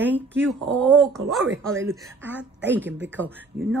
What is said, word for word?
Thank you. Oh, glory. Hallelujah. I thank him because, you know,